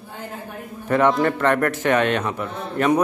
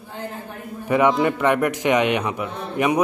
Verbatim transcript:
फिर आपने प्राइवेट से आए यहाँ पर?